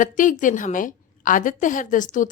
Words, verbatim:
प्रत्येक दिन हमें आदित्य हृदय स्तोत्र